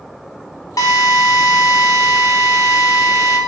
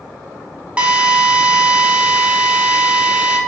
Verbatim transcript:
(no speech)